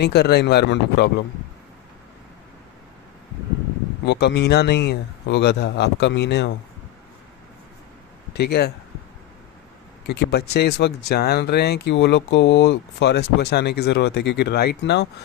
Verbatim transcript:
नहीं कर रहा इन्वायरमेंट पे प्रॉब्लम। वो कमीना नहीं है, वो गधा, आप कमीने हो, ठीक है। क्योंकि बच्चे इस वक्त जान रहे हैं कि वो लोग को वो फॉरेस्ट बचाने की ज़रूरत है, क्योंकि राइट नाउ